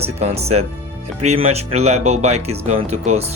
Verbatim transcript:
Sicon said, a pretty much reliable bike is going to cost